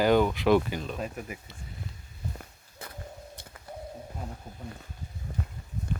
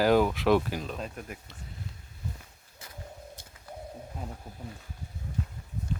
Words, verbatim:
ও শৌখিন লোক, তাই তো দেখতেছি।